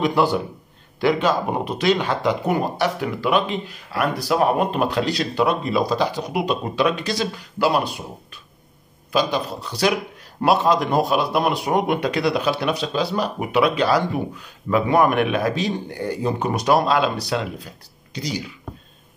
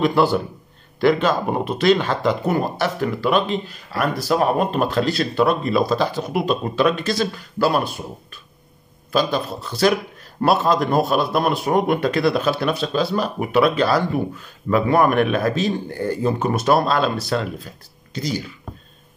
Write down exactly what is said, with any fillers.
وجهه نظري ترجع بنقطتين حتى هتكون وقفت ان الترجي عند سبعة بونت. ما تخليش الترجي لو فتحت خطوطك والترجي كسب ضمن الصعود، فانت خسرت مقعد ان هو خلاص ضمن الصعود، وانت كده دخلت نفسك في ازمه. والترجي عنده مجموعه من اللاعبين يمكن مستواهم اعلى من السنه اللي فاتت كتير.